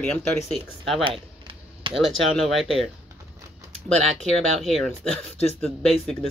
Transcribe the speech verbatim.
I'm thirty-six. All right. I'll let y'all know right there. But I care about hair and stuff. Just the basic